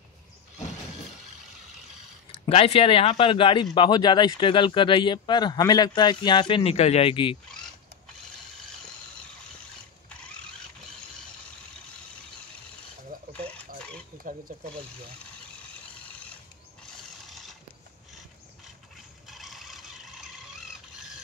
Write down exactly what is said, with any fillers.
Guys यार यहाँ पर गाड़ी बहुत ज़्यादा स्ट्रगल कर रही है, पर हमें लगता है कि यहाँ से निकल जाएगी। चक्का बच गया।